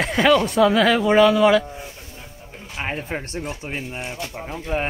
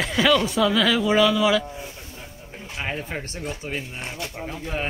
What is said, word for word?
Også med hvordan var det? Nei, det føles så godt å vinne fotballkamp.